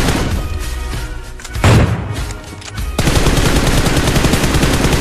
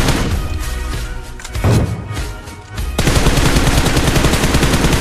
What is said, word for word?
(no speech)